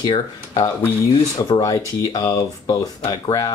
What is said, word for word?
Here uh, we use a variety of both uh, graph